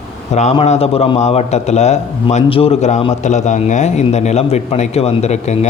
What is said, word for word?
ராமநாதபுரம் மாவட்டத்தில் மஞ்சூர் கிராமத்தில் தாங்க இந்த நிலம் விற்பனைக்கு வந்திருக்குங்க.